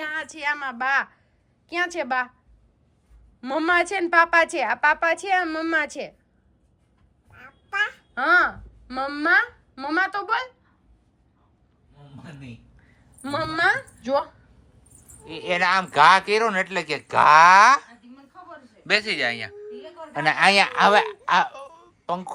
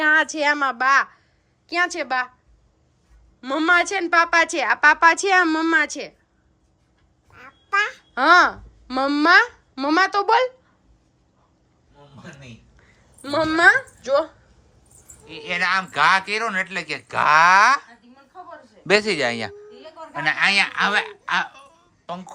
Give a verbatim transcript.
આ છે આમાં બા. ક્યાં છે બા? મમ્મા છે ને પાપા છે. આ પાપા છે, આ મમ્મા છે. હા મમ્મા. મમ્મા તો બોલ. મમ્મા જો એને આમ ઘા કર્યો ને એટલે કે ઘા બેસી જાય અહીંયા. અને અહીંયા હવે આ પંખો